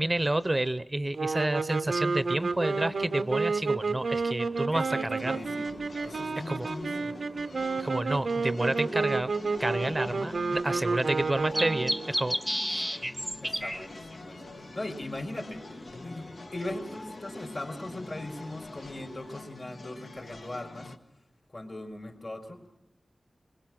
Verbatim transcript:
Viene lo otro, el, eh, esa sensación de tiempo detrás que te pone así como, no, es que tú no vas a cargar. Es como, es como, no, demórate en cargar, carga el arma, asegúrate que tu arma esté bien. Es como... No, imagínate, imagínate situación, estábamos concentradísimos, comiendo, cocinando, recargando armas, cuando de un momento a otro